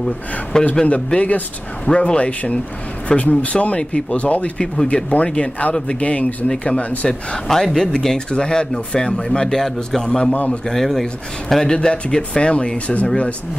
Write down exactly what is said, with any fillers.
With what has been the biggest revelation for so many people is all these people who get born again out of the gangs, and they come out and said, I did the gangs because I had no family. My dad was gone, my mom was gone, everything. And I did that to get family. He says, and I realized